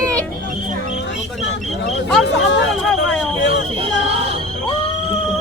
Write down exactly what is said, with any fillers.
알았어, 안 보면 하러 가요.